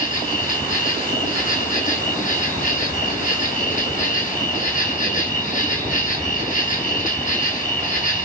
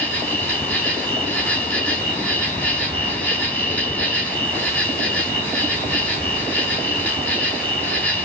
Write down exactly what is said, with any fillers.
(no speech)